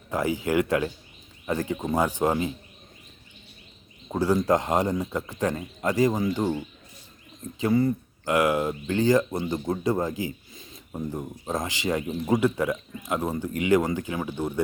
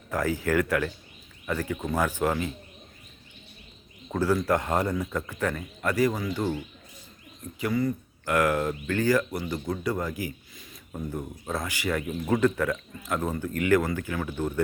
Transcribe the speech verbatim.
ತಾಯಿ ಹೇಳ್ತಾಳೆ. ಅದಕ್ಕೆ ಕುಮಾರಸ್ವಾಮಿ ಕುಡಿದಂಥ ಹಾಲನ್ನು ಕಕ್ತಾನೆ. ಅದೇ ಒಂದು ಕೆಂಪು ಬಿಳಿಯ ಒಂದು ಗುಡ್ಡವಾಗಿ ಒಂದು ರಾಶಿಯಾಗಿ ಒಂದು ಗುಡ್ಡ ಥರ ಅದು ಒಂದು ಇಲ್ಲೇ ಒಂದು ಕಿಲೋಮೀಟರ್ ದೂರದಲ್ಲಿ